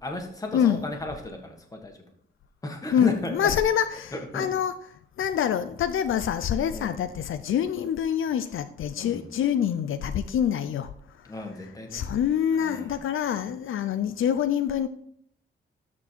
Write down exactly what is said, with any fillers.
あの佐藤さんお金払う人だからそこは大丈夫、うん、まあそれはあのなんだろう、例えばさ、それさだってさじゅうにんぶん用意したって 10, じゅうにんで食べきんないよ。ああ絶対ね。そんなだからあのじゅうごにんぶん